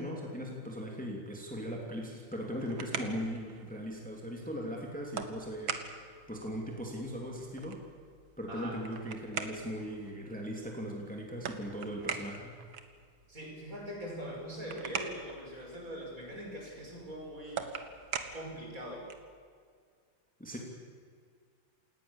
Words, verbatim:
¿no? O sea, tienes un personaje y es sobre el apocalipsis, pero tengo entendido que es como muy realista. O sea, he visto las gráficas y todo se ve pues como un tipo Sims o algo de ese estilo, pero tengo Ajá. entendido que en general es muy realista con las mecánicas y con todo el personaje. Sí, fíjate que hasta me puse de ver cuando mencionaste lo de las mecánicas, que es un juego muy complicado. Sí.